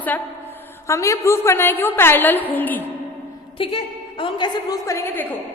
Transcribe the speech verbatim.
Sir हमें ये prove करना है कि वो पैरेलल होंगी। ठीक है, अब हम कैसे प्रूव करेंगे, देखो